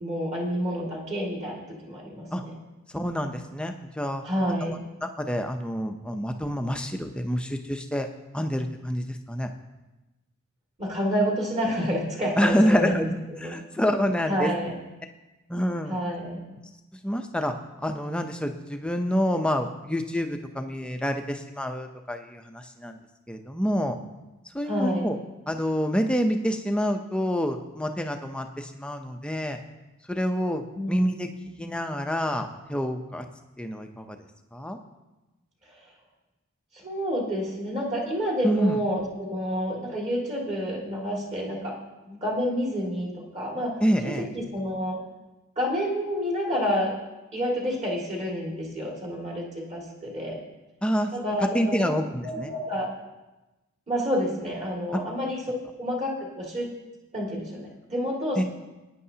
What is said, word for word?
もう編み物だけみたいな時もありますあ、ね。そうなんですね。じゃあ、頭のはい。中で、あの、ま、的ま真っ白で、もう集中して編んでるって感じですかね？ま、考え事しながらや使いかもしれないでなるほど。すけど。そうなんですはい。ね。うん。はい。そうしましたら、あの、なんでしょう、自分の、まあ、YouTube とか見られてしまうとかいう話なんですけれども、そういうのはい。を、あの、目で見てしまうと、ま、手が止まってしまうので、それをうん。耳で聞きながら手を動かすっていうのはいかがですか？そうですね、なんか今でうん。も、その、なんか YouTube 流して、なんか画面見ずにとか、ま、ええ正直ええ。その、画面見ながら意外とできたりするんですよ、そのマルチタスクで。ああ、ただ、勝手なんかそこに手が動くんですね。がま、そうですね、ああ、の、あまりそ細かくこうしゅなんて言うんでしょうね、手元をえ。